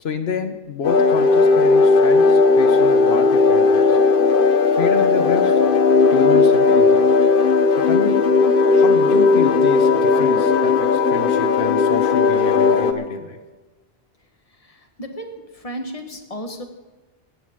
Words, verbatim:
So in the end, both cultures carry strengths based on what they prioritize. Freedom in the West, tolerance in the India. So tell me, how do you feel these difference affects friendship and social behavior in everyday life? The pin friendships also